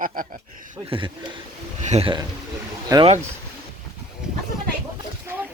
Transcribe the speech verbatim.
Ano, Mags?